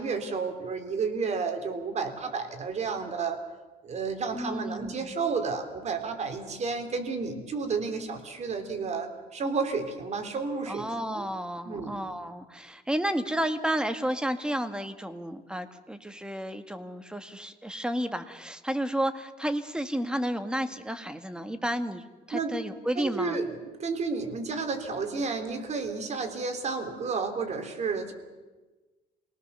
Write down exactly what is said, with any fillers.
月收，比如一个月就五百、八百的这样的，呃，让他们能接受的五百、八百、一千，根据你住的那个小区的这个生活水平吧，收入水平。哦嗯哦，哎，那你知道一般来说像这样的一种呃，呃就是一种说是是生意吧，他就说他一次性他能容纳几个孩子呢？一般你他那他有规根定吗？据根据你们家的条件，你可以一下接三五个，或者是